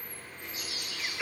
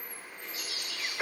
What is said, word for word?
(no speech)